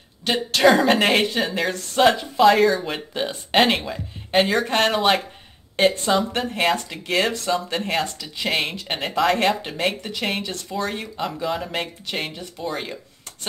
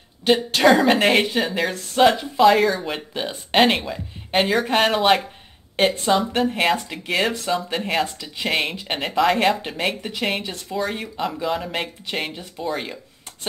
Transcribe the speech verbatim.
determination. There's such fire with this. Anyway, and you're kind of like, it, something has to give, something has to change, and if I have to make the changes for you, I'm going to make the changes for you.